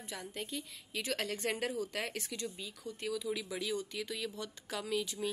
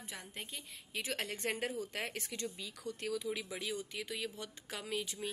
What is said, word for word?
आप जानते हैं कि ये जो अलेक्जेंडर होता है इसकी जो बीक होती है वो थोड़ी बड़ी होती है, तो ये बहुत कम एज में